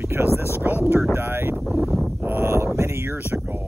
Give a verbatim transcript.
because this sculptor died uh, many years ago.